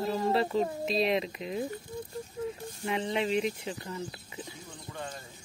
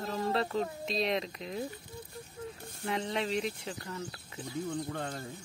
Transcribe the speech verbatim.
ரொம்ப குட்டியா இருக்கு, நல்ல விரிச்சு உட்காந்துருக்கு.